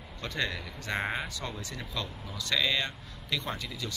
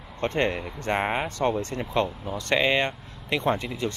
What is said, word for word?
có thể giá so với xe nhập khẩu nó sẽ thanh khoản trên thị trường